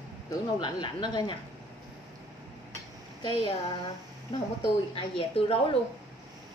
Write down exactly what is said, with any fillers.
Tưởng đâu lạnh lạnh đó cả nhà. Cái uh, nó không có tươi, ai dè tươi rối luôn.